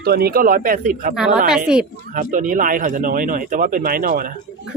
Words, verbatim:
ตัวนี้ก็ร้อยแปดสิบครับอ่าร้อยแปดสิบครับตัวนี้ลายเขาจะน้อยหน่อยแต่ว่าเป็นไม้หน่อนะ